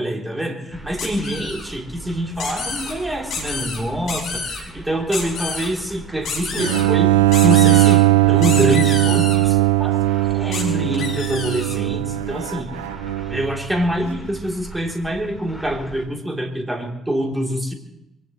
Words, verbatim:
tá vendo? Mas tem gente que, se a gente falar, não conhece, né? Não gosta. Então também talvez esse crepúsculo foi, não sei se tão grande quanto isso, uma febre entre os adolescentes. Então assim, eu acho que a maioria das pessoas conhecem mais ele como o cara do Crepúsculo, até porque ele tava em todos os filmes.